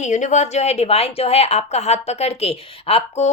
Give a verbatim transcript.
universe जो है, divine जो है आपका हाथ पकड़ के आपको